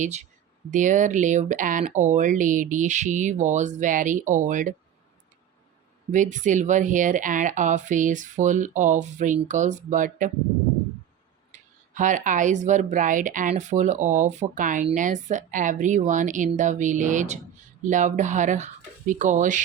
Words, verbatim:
there lived an old lady. She was very old, with silver hair and a face full of wrinkles, but her eyes were bright and full of kindness. Everyone in the village loved her because